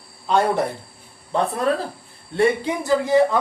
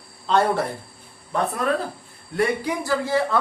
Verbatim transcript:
Iodide, बात समझ रहे ना। लेकिन जब ये